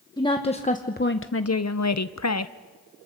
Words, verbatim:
Do not discuss the point, my dear young lady, pray.